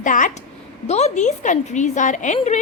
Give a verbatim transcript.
that though these countries are enriched